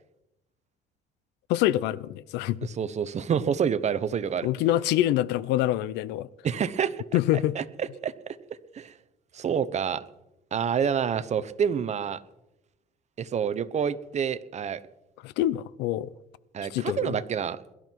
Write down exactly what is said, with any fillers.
細いとこあるもんね。そそうそうそう。細いとこある、細いとこある。沖縄ちぎるんだったらここだろうな、みたいなとこ。そうか。あ、あれだな、そう、普天間、え、そう、旅行行って、あ、普天間おあカジノだっけな。